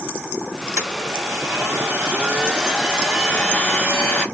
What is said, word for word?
(no speech)